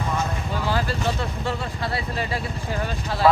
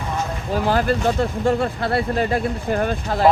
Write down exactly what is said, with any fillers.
ওই মাহফিল যত সুন্দর করে সাজাইছিল এটা কিন্তু সেভাবে সাজায়